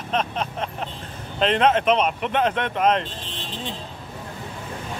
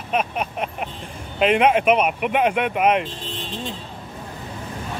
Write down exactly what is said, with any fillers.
هينقي طبعا، خد نقه زي انت عايز.